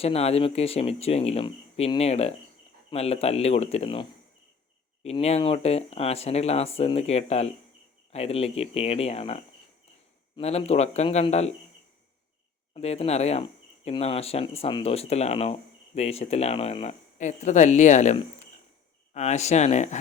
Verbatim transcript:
അച്ഛൻ ആദ്യമൊക്കെ ക്ഷമിച്ചുവെങ്കിലും പിന്നീട് നല്ല തല്ല് കൊടുത്തിരുന്നു. പിന്നെ അങ്ങോട്ട് ആശാൻ്റെ ക്ലാസ് എന്ന് കേട്ടാൽ ഹൈദരലിക്ക് പേടിയാണ്. എന്നാലും തുടക്കം കണ്ടാൽ അദ്ദേഹത്തിന് അറിയാം ഇന്ന് ആശാൻ സന്തോഷത്തിലാണോ ദേഷ്യത്തിലാണോ എന്ന്. എത്ര തല്ലിയാലും ആശാന്